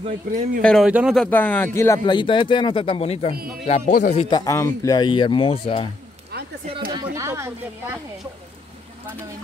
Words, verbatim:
No hay premio. Pero ahorita no está tan, aquí la playita esta ya no está tan bonita. La poza sí está amplia y hermosa. Antes sí era bien bonito porque